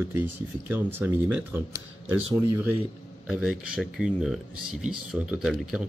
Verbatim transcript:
Côté ici fait quarante-cinq millimètres. Elles sont livrées avec chacune six vis, soit un total de quarante